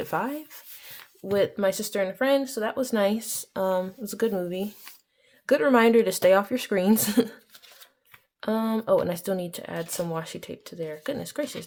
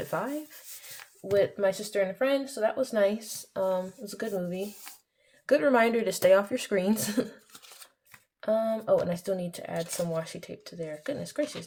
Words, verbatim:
five with my sister and a friend, so that was nice. Um, it was a good movie. Good reminder to stay off your screens. um, oh, and I still need to add some washi tape to there. Goodness gracious.